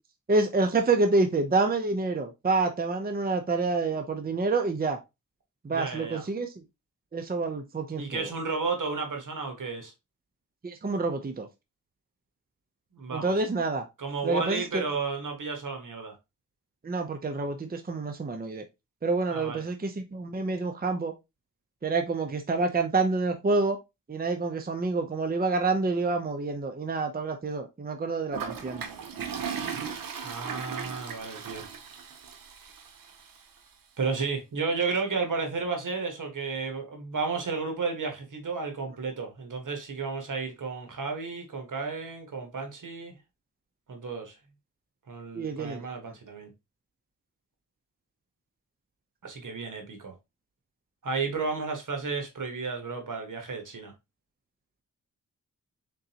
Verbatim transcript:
Es el jefe que te dice, dame dinero, pa, te mandan una tarea de, a por dinero y ya. Ya, Vas, ya, lo ya. consigues y eso va al fucking ¿Y qué es juego. un robot o una persona o qué es? Y es como un robotito. Entonces, Vamos. nada. Como Lo que pasa Wall-E, es que, pero no pilla solo mierda. no, porque el robotito es como más humanoide. Pero bueno, Ah, lo que pasa vale. es que hice un meme de un Hambo, que era como que estaba cantando en el juego y nadie con que su amigo, como lo iba agarrando y lo iba moviendo. Y nada, todo gracioso. Y me acuerdo de la canción. Ah, vale, tío. Pero sí, yo, yo creo que al parecer va a ser eso, que vamos el grupo del viajecito al completo. Entonces sí que vamos a ir con Javi, con Karen, con Panchi, con todos. Con, Y el- con la tiene hermana de pinta. Panchi también. Así que bien épico. Ahí probamos las frases prohibidas, bro, para el viaje de China.